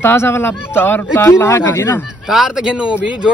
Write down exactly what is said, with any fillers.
ताजा वाला तार तार लगा के ना तार तो घेनो भी जो